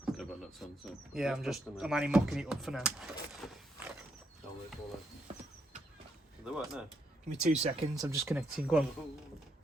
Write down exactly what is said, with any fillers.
They've got nuts on, so yeah, I'm just I'm only mocking it up for now. Oh, they fall out. They work now. Give me two seconds. I'm just connecting. Go on.